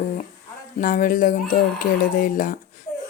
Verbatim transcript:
ನಾವು ಹೇಳಿದಾಗಂತೂ ಅವ್ರು ಕೇಳೋದೇ ಇಲ್ಲ.